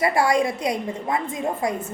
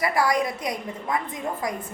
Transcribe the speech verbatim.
that ஆயிரத்தி ஐம்பது one zero five zero